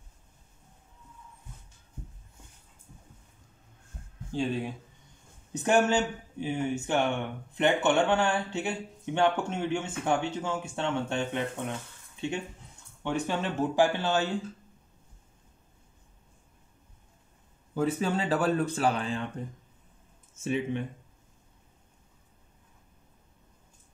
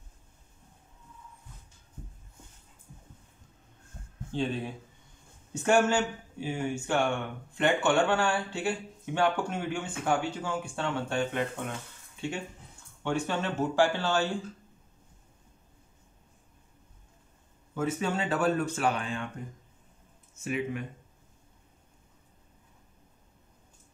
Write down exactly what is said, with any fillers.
ये देखें, इसका हमने इसका फ्लैट कॉलर बनाया है, ठीक है। ये मैं आपको अपनी वीडियो में सिखा भी चुका हूँ किस तरह बनता है फ्लैट कॉलर, ठीक है। और इस पर हमने बूट पाइपिंग लगाई है और इस पर हमने डबल लूप्स लगाए हैं यहाँ पे स्लिट में।